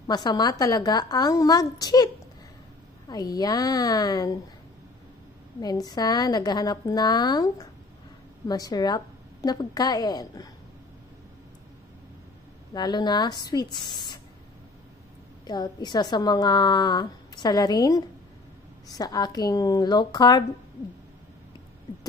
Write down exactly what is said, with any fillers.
Masama talaga ang mag-cheat. Ayan. Minsan, naghahanap ng masarap na pagkain. Lalo na sweets. At isa sa mga salarin sa aking low carb